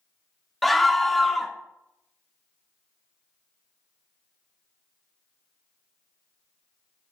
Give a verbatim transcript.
(no speech)